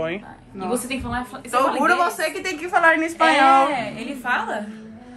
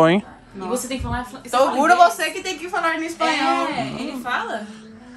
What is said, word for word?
E você tem que falar... Você então, fala você que tem que falar no espanhol. É, ele fala?